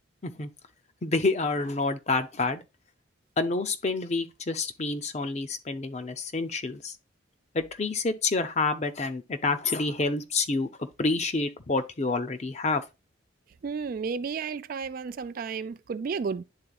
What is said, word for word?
Mhm. They are not that bad. A no spend week just means only spending on essentials. It resets your habit and it actually helps you appreciate what you already have. Hmm, maybe I'll try one sometime. Could be a good.